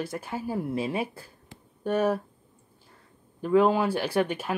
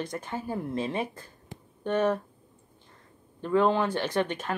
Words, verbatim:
They kind of mimic the the real ones, except they kind